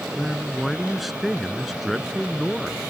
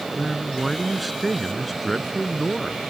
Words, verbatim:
Then why do you stay in this dreadful north?